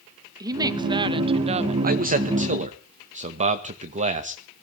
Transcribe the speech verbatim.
He makes that into Dubbin. I was at the tiller, so Bob took the glass.